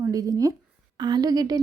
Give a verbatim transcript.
ಕೊಂಡಿದ್ದೀನಿ. ಆಲೂಗೆಡ್ಡೆ